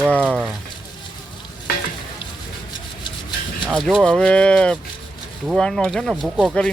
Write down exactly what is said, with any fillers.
વાહ આ જો હવે ધુવાનો છે ને ભૂકો કરી